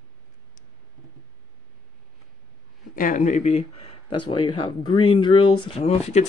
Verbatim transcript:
And maybe that's why you have green drills. I don't know if you can